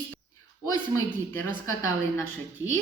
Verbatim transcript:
Ось ми, діти, розкатали наше тісто.